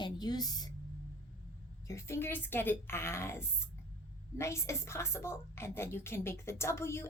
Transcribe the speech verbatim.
and use your fingers, get it as nice as possible, and then you can make the W